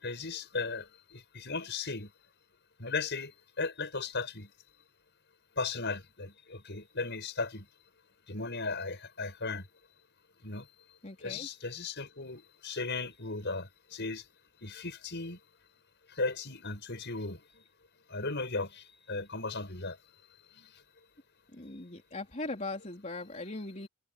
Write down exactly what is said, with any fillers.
there's this uh, if, if you want to save, you know, let's say let, let us start with personally. Like, okay, let me start with the money I I, I earn. You know, there's Okay. this, there's this simple saving rule that says the fifty, thirty, and twenty rule. I don't know if you have uh, conversant with that. Mm, ye- I've heard about it, but I've- I didn't really.